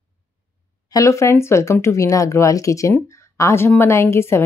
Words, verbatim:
Hello friends, welcome to Veena Agarwal kitchen. आज हम बनाएंगे